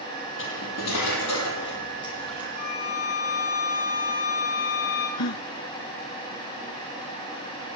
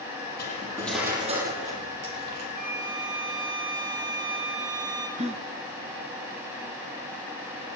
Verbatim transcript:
(no speech)